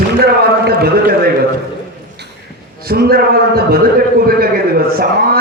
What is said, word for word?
ಸುಂದರವಾದಂತ ಬದುಕದ ಇವತ್ತು ಸುಂದರವಾದಂತ ಬದುಕು ಕಟ್ಕೋಬೇಕಾಗಿದೆ ಇವತ್ತು ಸಮಾಜ